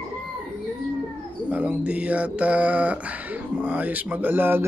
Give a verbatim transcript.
Parang di yata maayos mag-alaga.